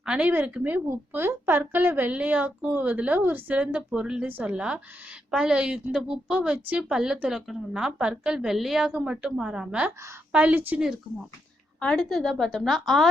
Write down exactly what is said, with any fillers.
அனைவருக்குமே உப்பு பற்களை வெள்ளையாக்குவதில் ஒரு சிறந்த பொருள்னு சொல்லலாம். பல இந்த உப்பை வச்சு பல்ல துலக்கணும்னா பற்கள் வெள்ளையாக மட்டும் மாறாமல் பளிச்சுன்னு இருக்குமா. அடுத்ததாக பார்த்தோம்னா